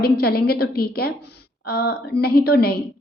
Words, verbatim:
चलेंगे तो ठीक है, आ, नहीं तो नहीं।